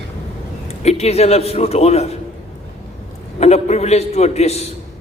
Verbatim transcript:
It is an absolute honor and a privilege to address